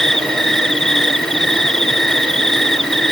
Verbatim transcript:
(no speech)